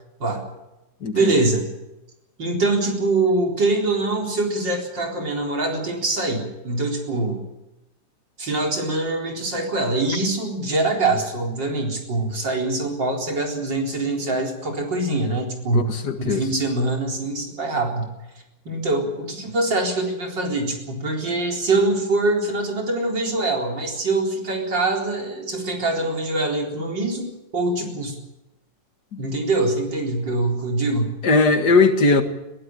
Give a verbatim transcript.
Pá, beleza. Então, tipo, querendo ou não, se eu quiser ficar com a minha namorada, eu tenho que sair. Então, tipo, final de semana normalmente eu saio com ela. E isso gera gasto, obviamente. Tipo, sair em São Paulo, você gasta duzentos, trezentos reais por qualquer coisinha, né? Com Tipo, um fim de certeza. semana, assim, você vai rápido. Então, o que que você acha que eu deveria fazer? Tipo, porque se eu não for no final de semana, eu também não vejo ela. Mas se eu ficar em casa, se eu ficar em casa, eu não vejo ela, eu economizo. Ou, tipo, entendeu? Você entende o que eu, o que eu digo? É, eu entendo.